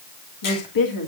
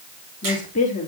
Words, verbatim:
most bitter